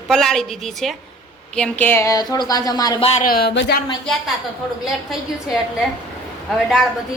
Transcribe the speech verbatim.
પલાળી દીધી છે, કેમ કે થોડુંક આજે અમારે બહાર બજારમાં ગયા હતા તો થોડુંક લેટ થઈ ગયું છે, એટલે હવે દાળ બધી